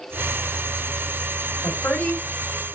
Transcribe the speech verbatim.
A pretty